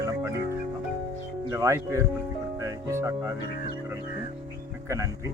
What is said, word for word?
எல்லாம் பண்ணிகிட்டு இருக்கோம். இந்த வாய்ப்பு ஏற்படுத்தி கொடுத்த ஈஷா காவேரி திருக்குறளுக்கு மிக்க நன்றி.